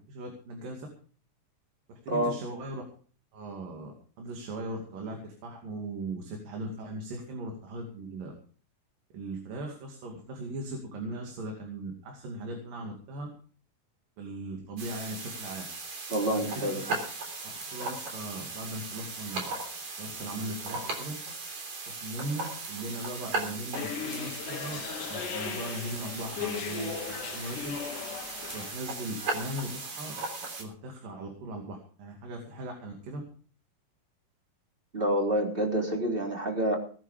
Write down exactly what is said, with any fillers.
شوية نجاسة، محتاجين اه الشواية. اه حط الشواية ورحت ولعت الفحم وسبت لحد ما الفحم يسخن ورحت حاطط ال- الفراخ يا اسطى. الفراخ دي ست وكان يا اسطى، ده كان من أحسن الحاجات اللي أنا عملتها في الطبيعة يعني بشكل عام. والله انت بعد كده يا اسطى، بعد ما خلصنا يا اسطى عملنا الفراخ كده، المهم جينا بقى بعد ما عملنا الفراخ رحنا بقى نزلنا البحر على طول. رحت نازل تنام وتصحى تروح داخل على طول على البحر، يعني حاجة في حاجة أحلى من كده. لا والله بجد يا ساجد، يعني حاجة